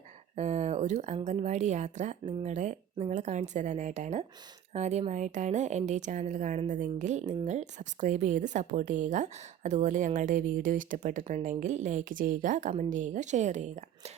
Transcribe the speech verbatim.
ഒരു അംഗൻവാടി യാത്ര നിങ്ങളുടെ നിങ്ങളെ കാണിച്ചു തരാനായിട്ടാണ്. ആദ്യമായിട്ടാണ് എൻ്റെ ഈ ചാനൽ കാണുന്നതെങ്കിൽ നിങ്ങൾ സബ്സ്ക്രൈബ് ചെയ്ത് സപ്പോർട്ട് ചെയ്യുക. അതുപോലെ ഞങ്ങളുടെ വീഡിയോ ഇഷ്ടപ്പെട്ടിട്ടുണ്ടെങ്കിൽ ലൈക്ക് ചെയ്യുക, കമൻറ്റ് ചെയ്യുക, ഷെയർ ചെയ്യുക.